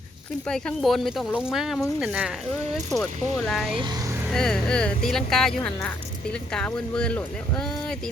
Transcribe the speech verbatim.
ขึ้นไปข้างบนไม่ต้องลงมามึงน่ะนะเอ้ยโผดโผอะไรเออเออตีลังกาอยู่หันละตีลังกาเวินเวินโหลดแล้วเอ้ย